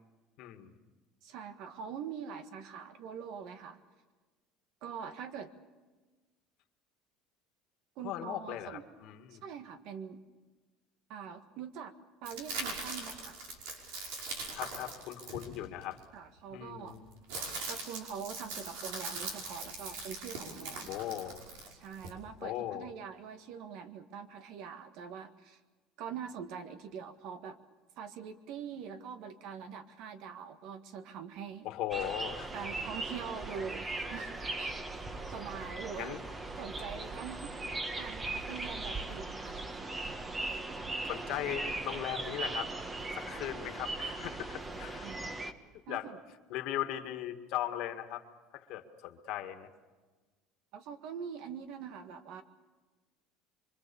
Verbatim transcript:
อืมใช่ค่ะเขามีหลายสาขาทั่วโลกเลยค่ะก็ถ้าเกิดคุณทั่วปอโลกเลยเหรสนอครับอืมใช่ค่ะเป็นอ่ารู้จักปารีสฮิลตันไหมคะครับครับคุ้นๆอยู่นะครับค่ะเขาอืก็มตระกูลเขาทำเกี่ยวกับโรงแรมโดยเฉพาะแล้วก็เป็นชื่อของโรงแรมโอ้ใช่แล้วมาเปิดโอ้ที่พัทยาด้วยชื่อโรงแรม Hilton พัทยาจอยว่าก็น่าสนใจเลยทีเดียวเพราะแบบฟาซิลิตีแล้วก็บริการระดับห้าดาวก็จะทำให้โอ้โหการท่องเที่ยวดูสบายหรือว่างั้นสนใจการการโรงแรมแบบอื่นสนใจโรงแรมนี้แหละครับสักคืนไหมครับ อยากน่าสน รีวิวดีๆจองเลยนะครับถ้าเกิดสนใจเนี่ยแล้วเขาก็มีอันนี้ด้วยนะคะแบบว่า